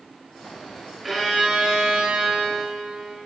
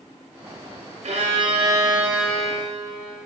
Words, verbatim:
(no speech)